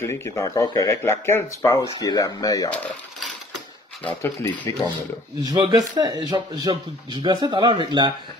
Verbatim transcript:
clé qui est encore correcte. Laquelle tu penses qui est la meilleure dans toutes les clés qu'on a là? Je vais gosser, je, je, je gossais tout à l'heure avec la,